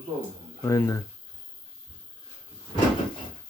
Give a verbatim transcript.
Aynen.